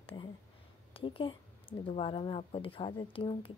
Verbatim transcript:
सकते हैं। ठीक है, दोबारा मैं आपको दिखा देती हूँ कि